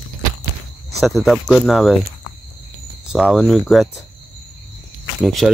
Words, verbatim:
Set it up good now, boy, so I won't regret. Make sure